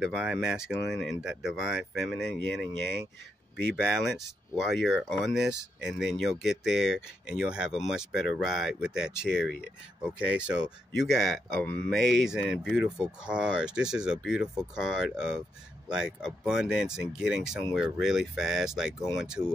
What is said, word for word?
divine masculine and divine feminine, yin and yang. Be balanced while you're on this, and then you'll get there and you'll have a much better ride with that chariot. Okay, so you got amazing, beautiful cards. This is a beautiful card of like abundance and getting somewhere really fast, like going to